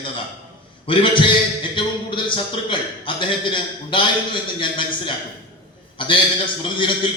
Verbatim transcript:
ഒരുപക്ഷെ ഏറ്റവും കൂടുതൽ ശത്രുക്കൾ അദ്ദേഹത്തിന് ഉണ്ടായിരുന്നു എന്ന് ഞാൻ മനസ്സിലാക്കുന്നു. അദ്ദേഹത്തിന്റെ സ്മൃതി ദിനത്തിൽ